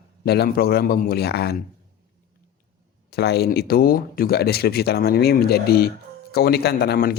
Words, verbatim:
dalam program pemulihaan. Selain itu, juga deskripsi tanaman ini menjadi keunikan tanaman